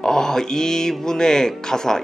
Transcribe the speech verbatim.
아, 이분의 가사,